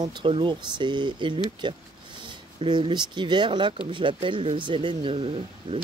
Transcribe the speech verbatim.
entre l'ours et, et Luc. Le, le ski vert, là, comme je l'appelle, le Zélène, le